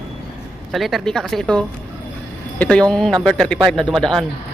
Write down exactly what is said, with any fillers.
Sa letter D ka kasi ito, ito yung number thirty-five na dumadaan.